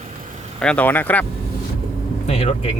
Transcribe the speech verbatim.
ไปกันต่อนะครับนี่รถเก๋ง